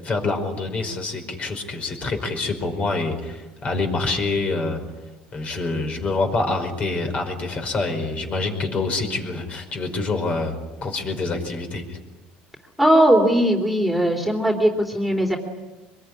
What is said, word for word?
Faire de la randonnée, ça c'est quelque chose que c'est très précieux pour moi et aller marcher, euh, je je me vois pas arrêter arrêter faire ça et j'imagine que toi aussi tu veux tu veux toujours euh, continuer tes activités. Oh oui, oui, euh, j'aimerais bien continuer mes activités